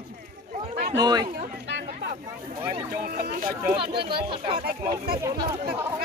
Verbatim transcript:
Ngồi